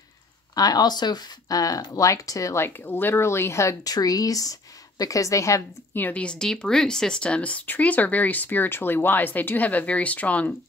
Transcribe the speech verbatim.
I also uh, like to like literally hug trees because they have, you know, these deep root systems. Trees are very spiritually wise. They do have a very strong